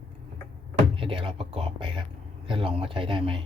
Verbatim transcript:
เดี๋ยวเราประกอบไปครับแล้วลองว่าใช้ได้ไหม